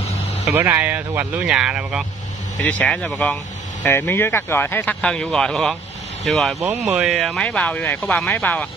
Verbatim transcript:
Bữa nay thu hoạch lúa nhà nè bà con, thì chia sẻ cho bà con. Thì miếng dưới cắt rồi thấy thắt hơn vụ rồi bà con. Vụ rồi bốn mươi mấy bao, như này có ba mấy bao à.